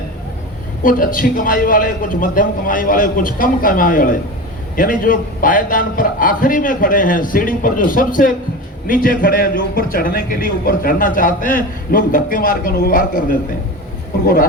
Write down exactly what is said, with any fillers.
कुछ अच्छी कमाई वाले, कुछ मध्यम कमाई वाले, कुछ कम कमाई वाले, यानी जो पायदान पर आखिरी में खड़े हैं, सीढ़ी पर जो सबसे नीचे खड़े हैं, जो ऊपर चढ़ने के लिए ऊपर चढ़ना चाहते हैं, लोग धक्के मार कर ऊपर कर देते हैं उनको।